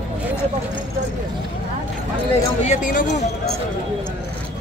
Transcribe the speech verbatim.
ये तीनों को